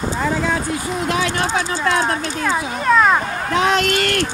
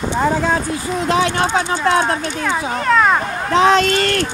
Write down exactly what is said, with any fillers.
Dai ragazzi, su, dai, non, non perdervi, dai!